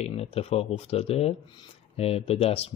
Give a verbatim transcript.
این اتفاق افتاده به دست